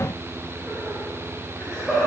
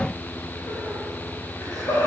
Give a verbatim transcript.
(no speech)